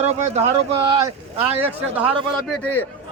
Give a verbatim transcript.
रुपये दहा रुपये एकशे दहा रुपयाला बीट आहे.